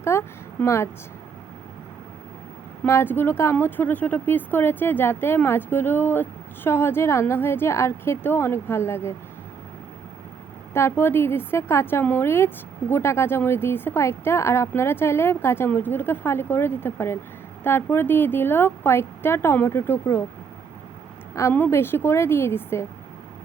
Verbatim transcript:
মাছ মাছগুলোকে আম্মু ছোট ছোট পিস করেছে যাতে মাছগুলো সহজে রান্না হয়ে যায় আর খেতেও অনেক ভালো লাগে। তারপর দিয়ে দিচ্ছে কাঁচামরিচ, গোটা কাঁচামরিচ দিয়েছে কয়েকটা, আর আপনারা চাইলে কাঁচামরিচগুলোকে ফালি করে দিতে পারেন। তারপরে দিয়ে দিল কয়েকটা টমেটো টুকরো, আম্মু বেশি করে দিয়ে দিচ্ছে।